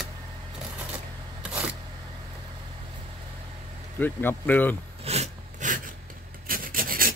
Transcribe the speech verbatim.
Tuyết ngập đường.